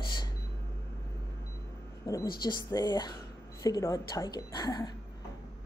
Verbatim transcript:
but it was just there. Figured I'd take it.